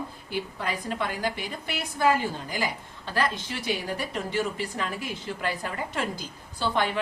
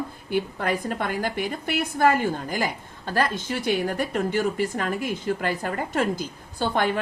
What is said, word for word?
ഈ പ്രൈസിന് പറയുന്ന പേര് ഫേസ് വാല്യൂ എന്നാണ് അല്ലെ. അത് ഇഷ്യൂ ചെയ്യുന്നത് ട്വന്റി റുപ്പീസിനാണെങ്കിൽ ഇഷ്യൂ പ്രൈസ് അവിടെ ട്വന്റി. So five